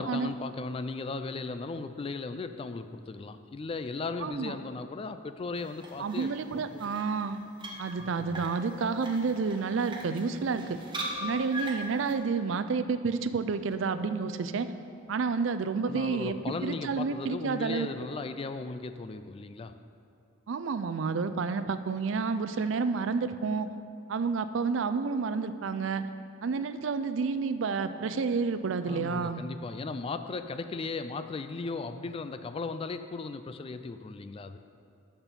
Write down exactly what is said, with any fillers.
ஆனா இருக்காங்கன்னு பார்க்க வேண்டாம். நீங்கள் ஏதாவது வேலையில் இருந்தாலும் உங்கள் பிள்ளைகளை வந்து எடுத்து அவங்களுக்கு கொடுத்துக்கலாம். இல்லை எல்லாருமே ஆமா. பிஸியாக இருந்தோன்னா கூட பெற்றோரே வந்து பார்த்து அவங்களே எடுத்து கூட ஆ கொடுத்துக்கலாம். அதுதான் அதுதான் அதுக்காக வந்து அது நல்லா இருக்கு, அது யூஸ்ஃபுல்லாக இருக்கு. முன்னாடி வந்து என்னடா இது மாத்திரையை போய் பிரிச்சு போட்டு வைக்கிறதா அப்படின்னு யோசிச்சேன். ஆனா வந்து அது ரொம்பவே ஆனால் அதோட எப்படி பலன் நீங்கள் பிரிச்சாலுமே பார்த்ததுக்கு பிரிக்காத உண்மையிலேயே அது அளவுக்கு நல்ல ஐடியாவும் உங்களுக்கே தோணுது இல்லைங்களா? ஆமா ஆமாம் அதோட பலனை பார்க்கவும் ஏன்னா ஒரு சில நேரம் மறந்துருப்போம். அவங்க அப்போ வந்து அவங்களும் மறந்துருப்பாங்க. அந்த நேரத்துல வந்து திடீர்னு இப்போ ப்ரெஷர் ஏறிடக்கூடாது இல்லையா? ஆமாங்க கண்டிப்பாக. ஏன்னா மாத்திரை கிடைக்கலையே, மாத்திரை இல்லையோ அப்படின்ற அந்த கவலை வந்தாலே கூட கொஞ்சம் ப்ரெஷர் ஏற்றி விட்ரும் இல்லைங்களா அது?